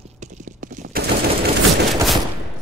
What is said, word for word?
(no speech)